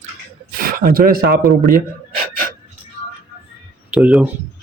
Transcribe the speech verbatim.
આ જો સાપ રૂપડીએ તો જો